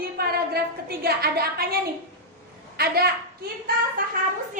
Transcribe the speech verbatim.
Di paragraf ketiga ada apanya nih? Ada kita seharusnya